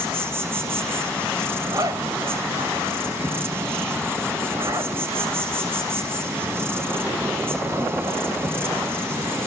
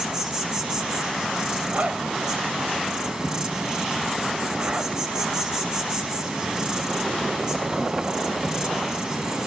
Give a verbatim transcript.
(no speech)